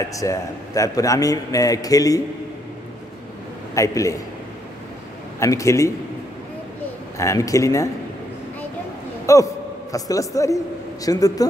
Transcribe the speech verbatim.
আচ্ছা, তারপরে আমি খেলি, আই প্লে। আমি খেলি, হ্যাঁ আমি খেলি না। ওহ, ফার্স্ট ক্লাস তো আরে সুন্দর তো।